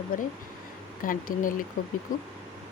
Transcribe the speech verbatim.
ଭାବରେ ଘାଣ୍ଟି ନେଲି କୋବିକୁ।